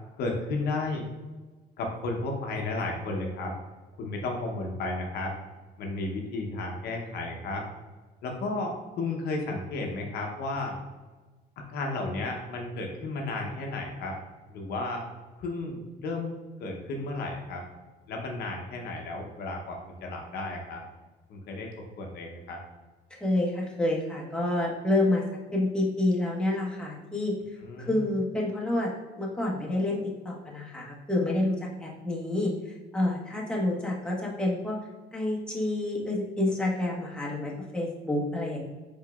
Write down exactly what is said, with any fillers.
เกิดขึ้นได้กับคนทั่วไปหลายๆคนเลยครับคุณไม่ต้องกังวลไปนะครับมันมีวิธีทางแก้ไขครับแล้วก็คุณเคยสังเกตไหมครับว่าอาการเหล่าเนี้ยมันเกิดขึ้นมานานแค่ไหนครับหรือว่าเพิ่งเริ่มเกิดขึ้นเมื่อไหร่ครับแล้วมันนานแค่ไหนแล้วเวลากว่าคุณจะหลับได้อะครับคุณเคยได้ทบทวนตัวเองไหมครับ เคยค่ะเคยค่ะก็เริ่มมาสักเป็นปีๆแล้วเนี่ยแหละค่ะที่อืคือมเป็นเพราะเราอะเมื่อก่อนไม่ได้เล่น TikTok อะนะคะก็คือไม่ได้รู้จักแอปนี้เอ่อถ้าจะรู้จักก็จะเป็นพวกไอจีเอิน Instagram อะค่ะหรือไม่ก็เฟซบุ๊กอะไรอย่าง